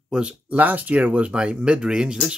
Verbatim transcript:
was last year was my mid-range. This